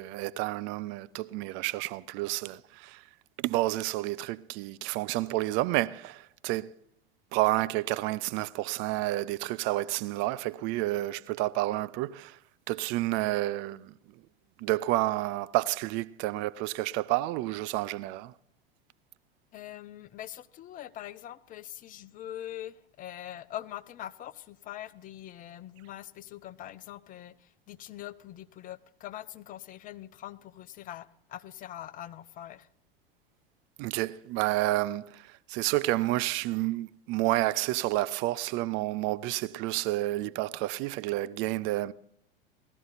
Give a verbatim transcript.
étant un homme, euh, toutes mes recherches sont plus euh, basées sur les trucs qui, qui fonctionnent pour les hommes, mais tu sais, probablement que quatre-vingt-dix-neuf pour cent des trucs, ça va être similaire. Fait que oui, euh, je peux t'en parler un peu. T'as-tu une euh, de quoi en particulier que t'aimerais plus que je te parle ou juste en général? Euh, ben surtout, euh, par exemple, si je veux euh, augmenter ma force ou faire des euh, mouvements spéciaux comme par exemple euh, des chin-ups ou des pull-ups, comment tu me conseillerais de m'y prendre pour réussir à, à réussir à, à en faire? OK. Ben, euh, c'est sûr que moi, je suis moins axé sur la force, là. Mon, mon but, c'est plus euh, l'hypertrophie, fait que le gain de